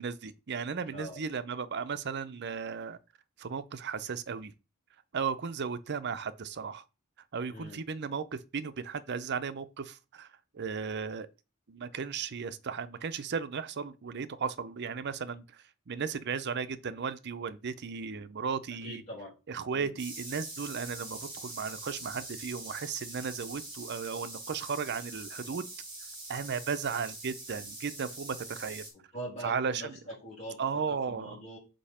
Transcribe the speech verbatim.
الناس دي. يعني انا من الناس اه. دي لما ببقى مثلا آه، في موقف حساس قوي، او اكون زودتها مع حد الصراحه، او يكون في امم. بينا موقف بيني وبين حد عزيز عليا، موقف آه، ما كانش يستحق، ما كانش يستاهل انه يحصل ولقيته حصل. يعني مثلا من الناس اللي بيعزوا عليا جدا والدي ووالدتي، اكيد مراتي، طبعا. امم. اخواتي. الناس دول انا لما بدخل مع نقاش مع حد فيهم واحس ان انا زودته، او أو النقاش خرج عن الحدود، انا بزعل جدا جدا فوق ما تتخيل. وتقعد بقى تجيب فعلشان نفسك وتقعد تفكر في اه الموضوع.